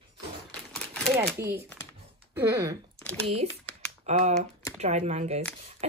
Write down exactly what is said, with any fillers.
But yeah, these these are dried mangoes. I